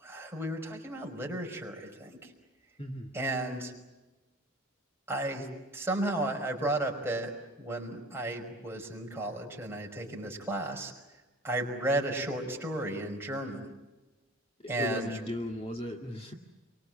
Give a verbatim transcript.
we were talking about literature, I think. Mm-hmm. And I somehow I brought up that when I was in college and I had taken this class, I read a short story in German. It and wasn't Dune, was it?